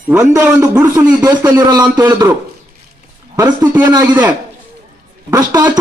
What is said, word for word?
ಒಂದೇ ಒಂದು ಗುಡಿಸಲು ಈ ದೇಶದಲ್ಲಿ ಇರಲ್ಲ ಅಂತ ಹೇಳಿದ್ರು. ಪರಿಸ್ಥಿತಿ ಏನಾಗಿದೆ? ಭ್ರಷ್ಟಾಚಾರ